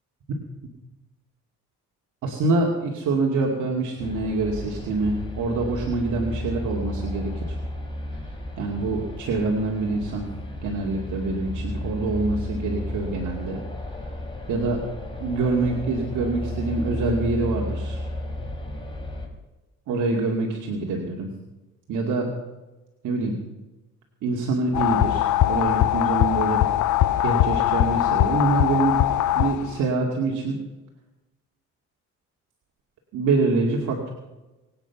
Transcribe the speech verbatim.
Aslında ilk soruna cevap vermiştim neye göre seçtiğimi. Orada hoşuma giden bir şeyler olması gerekir. Yani bu çevremden bir insan genellikle benim için orada olması gerekiyor genelde. Ya da görmek, gezip görmek istediğim özel bir yeri vardır. Orayı görmek için gidebilirim. Ya da ne bileyim insanı iyidir. Oraya gittiğim zaman böyle genç yaşayacağımı hissederim. Ama benim bir seyahatim için belirleyici faktör.